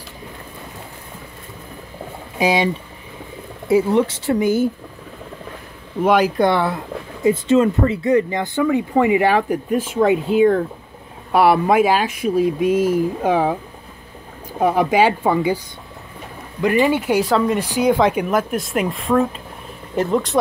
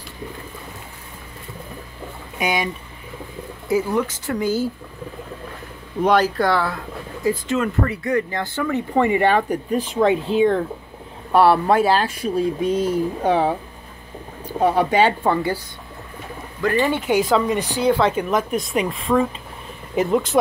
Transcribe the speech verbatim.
And it looks to me like uh, it's doing pretty good. Now, somebody pointed out that this right here uh, might actually be uh, a bad fungus. But in any case, I'm going to see if I can let this thing fruit. It looks like